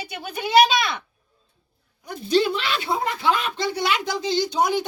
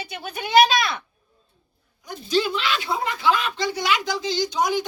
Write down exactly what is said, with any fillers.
बुझलिए ना दिमाग हमरा खराब करके लाग दल के ई चोली